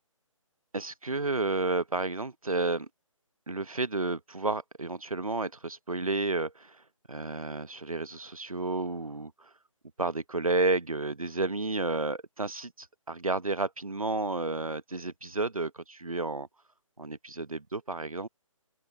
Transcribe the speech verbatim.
Est-ce que, heu, par exemple, te le fait de pouvoir éventuellement être spoilé, heu heu, sur les réseaux sociaux ou ou par des collègues, heu, des amis, heu, t'incite à regarder rapidement, heu, tes épisodes, heu, quand tu es en en épisode hebdo, par exemple?